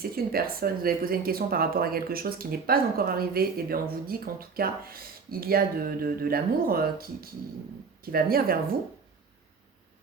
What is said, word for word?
C'est une personne, vous avez posé une question par rapport à quelque chose qui n'est pas encore arrivé, et bien on vous dit qu'en tout cas, il y a de, de, de l'amour qui, qui, qui va venir vers vous.